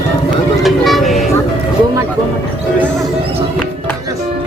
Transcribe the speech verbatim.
Gumat, gumat.